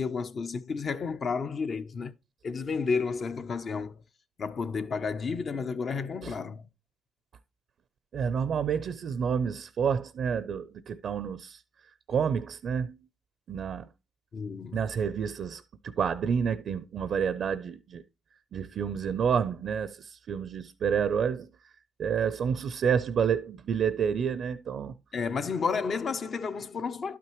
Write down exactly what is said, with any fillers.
algumas coisas assim, porque eles recompraram os direitos, né? Eles venderam a certa ocasião para poder pagar a dívida, mas agora recompraram. É, normalmente esses nomes fortes, né, do, do que estão nos comics, né, na, hum. nas revistas de quadrinho, né, que tem uma variedade de, de filmes enorme, né, esses filmes de super-heróis, é, são um sucesso de bilheteria, né, então... É, mas embora, mesmo assim, teve alguns que foram